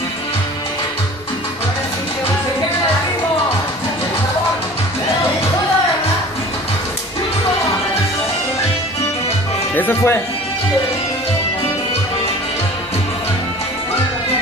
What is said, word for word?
Ese fue.